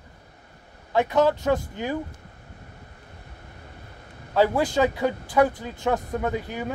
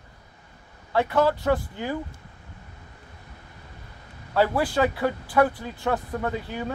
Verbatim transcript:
I can't trust you. I wish I could totally trust some other human.